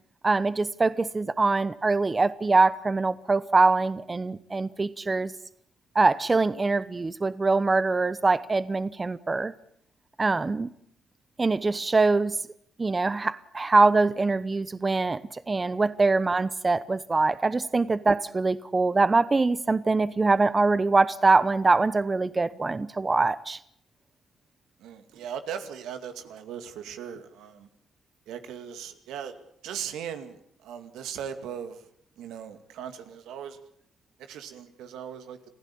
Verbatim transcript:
Um, it just focuses on early F B I criminal profiling and, and features uh, chilling interviews with real murderers like Edmund Kemper. Um, and it just shows, you know, how, how those interviews went and what their mindset was like. I just think that that's really cool. That might be something, if you haven't already watched that one, that one's a really good one to watch. Mm, yeah, I'll definitely add that to my list for sure. Um, yeah, because, yeah, just seeing um, this type of, you know, content is always interesting because I always like to